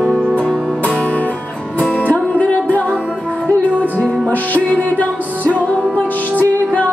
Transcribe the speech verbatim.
Там города, люди, машины, там все почти как